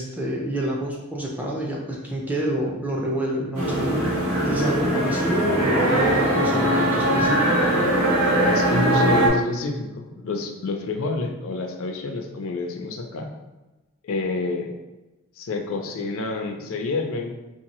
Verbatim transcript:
Este, y el arroz por separado, y ya, pues, quien quiere lo lo revuelve, ¿no? Si es algo parecido, Es que no es específico. Los, los frijoles o las habichuelas, como le decimos acá, eh, se cocinan, se hierven